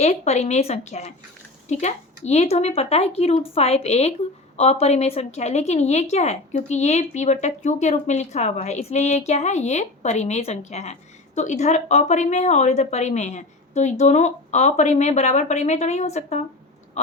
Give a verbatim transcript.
एक परिमेय संख्या है, ठीक है। ये तो हमें पता है कि रूट फाइव एक अपरिमेय संख्या है, लेकिन ये क्या है, क्योंकि ये पी बटा क्यू के रूप में लिखा हुआ है इसलिए ये क्या है, ये परिमेय संख्या है। तो इधर अपरिमेय है और इधर परिमेय है, तो दोनों अपरिमेय बराबर परिमेय तो नहीं हो सकता,